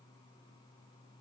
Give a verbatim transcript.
(no speech)